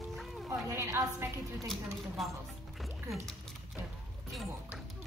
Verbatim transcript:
Oh, Yarin, I'll smack it, you take the little bubbles. Good. Good. Teamwork.